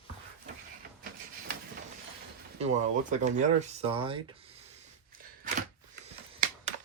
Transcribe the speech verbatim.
Meanwhile, it looks like on the other side,